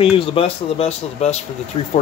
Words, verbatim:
Use the best of the best of the best for the three forty.